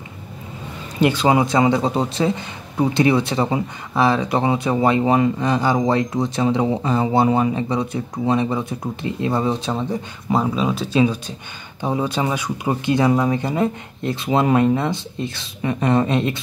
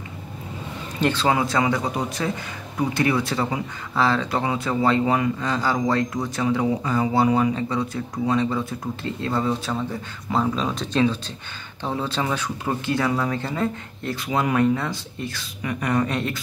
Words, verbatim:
X one হচ্ছে আমাদের কত হচ্ছে টু থ্রি হচ্ছে তখন, আর তখন হচ্ছে ওয়াই ওয়ান আর ওয়াই টু হচ্ছে আমাদের ওয়ান ওয়ান, একবার হচ্ছে টু ওয়ান, একবার হচ্ছে টু থ্রি, এভাবে হচ্ছে আমাদের মানগুলো হচ্ছে চেঞ্জ হচ্ছে। তাহলে হচ্ছে আমরা সূত্র কী জানলাম এখানে, x one minus x x